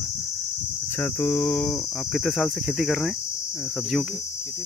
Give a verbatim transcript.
अच्छा, तो आप कितने साल से खेती कर रहे हैं सब्जियों की? खेती